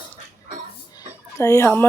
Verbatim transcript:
তাই আমার